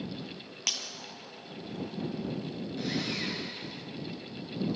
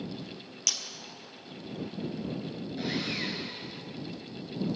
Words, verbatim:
(no speech)